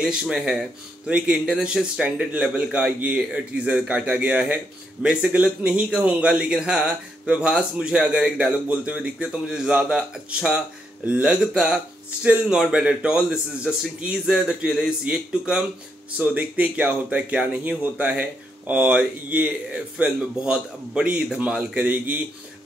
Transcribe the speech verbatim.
देश में है तो एक इंटरनेशनल स्टैंडर्ड लेवल का ये टीजर काटा गया है। मैं इसे गलत नहीं कहूँगा, लेकिन हाँ प्रभास मुझे अगर एक डायलॉग बोलते हुए दिखते तो मुझे ज़्यादा अच्छा लगता। Still not bad at all, this is just in teaser, the trailer is yet to come. सो देखते क्या होता है क्या नहीं होता है, और ये फिल्म बहुत बड़ी धमाल करेगी।